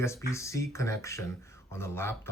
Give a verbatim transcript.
U S B C connection on the laptop.